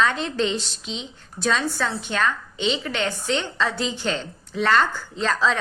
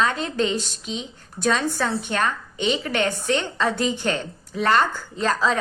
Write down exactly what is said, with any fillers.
हमारे देश की जनसंख्या एक डेढ़ से अधिक है, लाख या अरब।